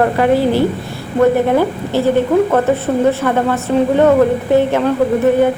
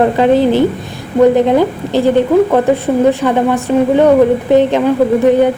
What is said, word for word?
দরকারই নেই বলতে গেলে। এই যে দেখুন কত সুন্দর সাদা মাশরুমগুলো হলুদ পেয়ে কেমন হলুদ হয়ে যাচ্ছে।